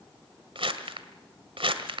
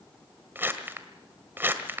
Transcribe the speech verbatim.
(no speech)